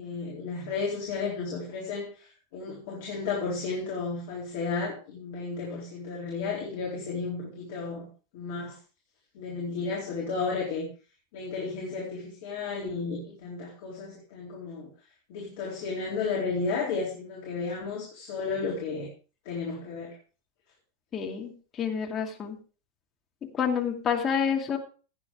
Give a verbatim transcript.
Eh, las redes sociales nos ofrecen un ochenta por ciento falsedad y un veinte por ciento de realidad, y creo que sería un poquito más de mentira, sobre todo ahora que la inteligencia artificial y, y tantas cosas están como distorsionando la realidad y haciendo que veamos solo lo que tenemos que ver. Sí, tienes razón. Y cuando me pasa eso,